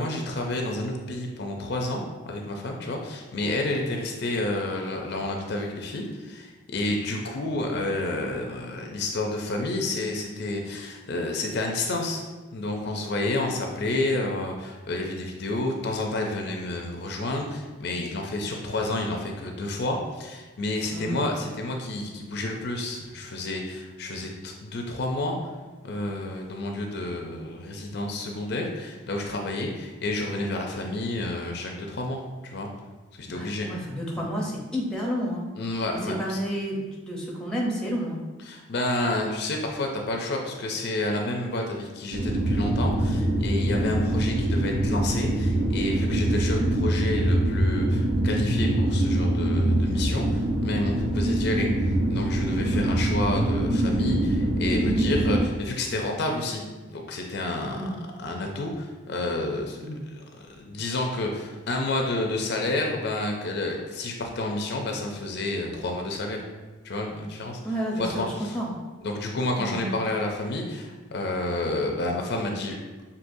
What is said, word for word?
Moi, j'ai travaillé dans un autre pays pendant trois ans avec ma femme, tu vois? Mais elle, elle était restée, heu, là là, on habitait avec les filles et du coup, heu, l'histoire de famille, c'est c'était, heu, c'était à distance. Donc on se voyait, on s'appelait, heu, il y avait des vidéos. De temps en temps, elle venait me me rejoindre, mais il en fait sur trois ans, il en fait que deux fois. Mais c'était moi c'était moi qui qui bougeais le plus. Je faisais je faisais t deux trois mois, heu, dans mon lieu de résidence secondaire, là où je travaillais et je revenais vers la famille, heu, chaque deux trois mois, tu vois? Parce que j'étais obligé. Ouais, deux trois mois, c'est hyper long, hein. Mmh, ouais, ouais, c Séparer de ceux qu'on aime, c'est long, hein. Ben, tu sais, parfois, tu as pas le choix parce que c'est la même boîte avec qui j'étais depuis longtemps et il y avait un projet qui devait être lancé et vu que j'étais le chef de projet le plus qualifié pour ce genre de de mission, ben, ils m'ont proposé d'y aller. Donc je devais faire un choix de famille et me dire, heu et vu que c'était rentable aussi, donc c'était un un atout, heu, disons qu'un mois de de salaire, ben, que le si je partais en mission, ben, ça me faisait trois mois de salaire. Tu vois la différence? Ouais, ouais, bien fois sûr, je trois. comprends. Donc du coup, moi, quand j'en ai parlé à la famille, heu, bah, ma femme m'a dit